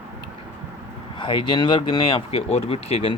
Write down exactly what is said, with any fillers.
Heisenberg ने आपके orbit के घन